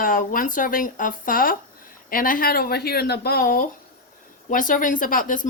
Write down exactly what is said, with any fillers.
uh, one serving of pho, and I had over here in the bowl, one serving is about this